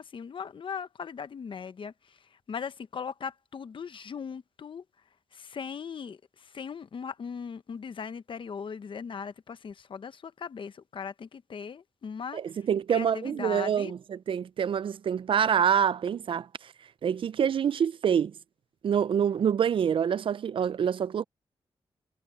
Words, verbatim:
assim, numa, numa qualidade média, mas assim, colocar tudo junto, sem, sem um, uma- um, um design interior e dizer nada, tipo assim, só da sua cabeça. O cara tem que ter uma É, Você tem que ter uma visão, criatividade. você tem que ter uma visão, você tem que parar, pensar. Daí, o que que a gente fez no, no, no banheiro? Olha só que, olha só que